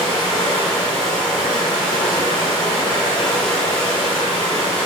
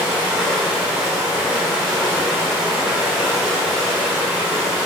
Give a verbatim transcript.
(no speech)